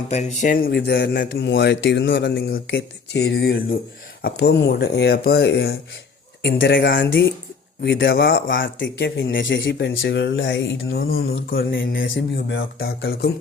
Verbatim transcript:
Pension വിതരണത്തിന് മൂവായിരത്തി ഇരുന്നൂറ് നിങ്ങൾക്ക് എത്തിച്ചേരുകയുള്ളൂ. അപ്പോൾ മുട അപ്പോൾ ഇന്ദിരാഗാന്ധി വിധവ വാർദ്ധക്യ ഭിന്നശേഷി പെൻഷനുകളിലായി ഇരുന്നൂറ് മുന്നൂറ് കുറഞ്ഞ എൻ എസ് ബി ഉപയോക്താക്കൾക്കും